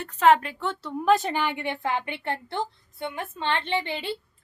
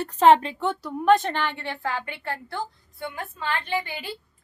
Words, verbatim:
Fabric ತುಂಬಾ ಚೆನ್ನಾಗಿದೆ fabric ಅಂತೂ. So miss ಮಾಡ್ಲೇಬೇಡಿ.